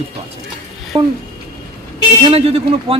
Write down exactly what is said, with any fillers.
আছে। এখানে যদি কোনো